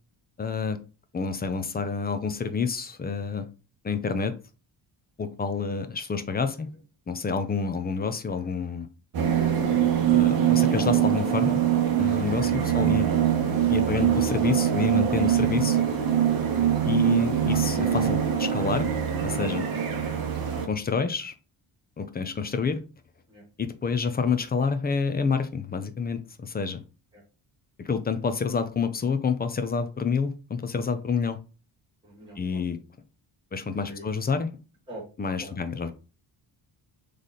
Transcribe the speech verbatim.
ah, não sei, lançar algum serviço, ah, na internet, pelo qual, ah, as pessoas pagassem, não sei, algum algum negócio, algum, ah, não sei, que ajudasse de alguma forma, um negócio e o pessoal ia ia pagando pelo serviço, ia mantendo o serviço e isso é fácil de escalar, ou seja, constróis o que tens de construir Yeah, e depois a forma de escalar é é marketing, basicamente, ou seja, yeah. aquilo tanto pode ser usado por uma pessoa, como pode ser usado por mil, como pode ser usado por um milhão. Um milhão, claro. E depois quanto mais Aí, pessoas usarem, top, mais tu top. ganhas, não é?